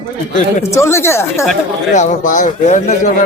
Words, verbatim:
சொல்லுங்க.